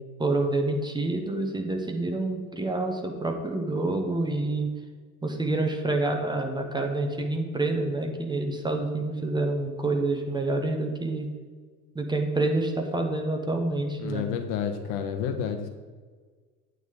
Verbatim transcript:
Foram demitidos e decidiram criar o seu próprio jogo e conseguiram esfregar na, na cara da antiga empresa, né? Que eles sozinhos fizeram coisas melhores do que, do que a empresa está fazendo atualmente, É né? verdade, cara, é verdade.